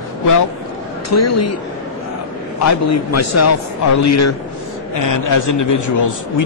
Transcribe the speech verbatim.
Well, clearly, uh, I believe myself, our leader, and as individuals, we